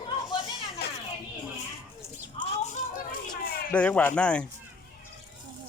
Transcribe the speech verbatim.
ได้จักบาทได้